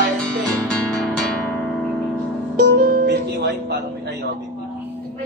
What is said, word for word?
Milky White, parang may ayaw.